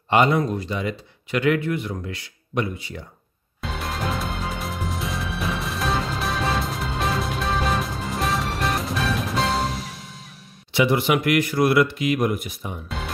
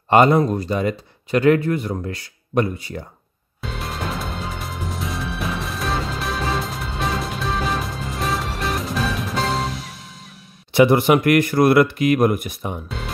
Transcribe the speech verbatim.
Alan goş daret çe Radio Zrumbish Baluchiya. चतुर्सम पेश रुद्रत की बलूचिस्तान।